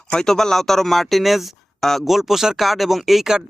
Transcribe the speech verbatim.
হয়তোবা Lautaro Martinez গোল poster card এবং এই কার্ড